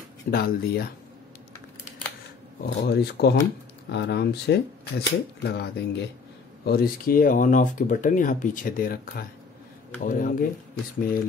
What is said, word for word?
डाल दिया और इसको हम आराम से ऐसे लगा देंगे और इसकी ऑन ऑफ की बटन यहाँ पीछे दे रखा है और आगे इसमें